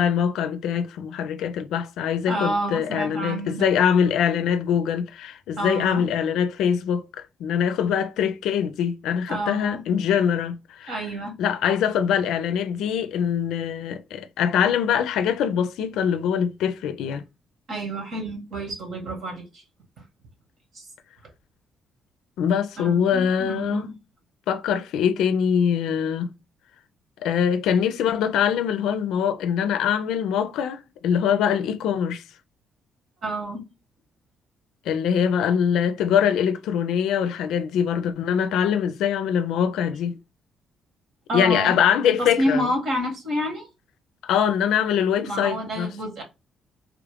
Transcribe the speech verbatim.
الموقع بتاعك في محركات البحث، عايزة اخد اه سمعت اعلانات، عنه ازاي ده. اعمل اعلانات جوجل، ازاي اعمل اه اعلانات فيسبوك، ان انا اخد بقى التريكات دي انا خدتها اه ان جنرال. ايوه. لا عايزة اخد بقى الاعلانات دي، ان اتعلم بقى الحاجات البسيطة اللي جوه اللي بتفرق يعني. ايوه حلو كويس والله، برافو عليكي. كويس. بس اه وفكر في ايه تاني. آه، كان نفسي برضه اتعلم اللي هو المو... ان انا اعمل موقع اللي هو بقى الاي كوميرس، اه اللي هي بقى التجارة الإلكترونية والحاجات دي، برضه ان انا اتعلم ازاي اعمل المواقع دي، يعني اه ابقى عندي تصميم الفكرة. مواقع نفسه يعني. اه ان انا اعمل الويب ما هو سايت ده نفسه. جزء